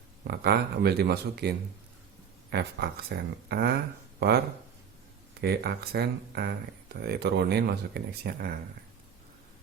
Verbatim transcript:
Maka ambil dimasukin F aksen A per G aksen A. Itu turunin, masukin X-nya A.